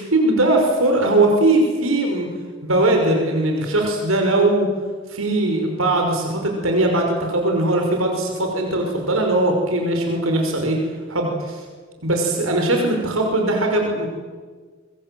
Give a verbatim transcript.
في ده فر هو في في بوادر ان الشخص ده لو في بعض الصفات التانية بعد التقابل، ان هو لو في بعض الصفات انت بتفضلها اللي هو اوكي ماشي ممكن يحصل ايه حب. بس انا شايف ان التقبل ده حاجه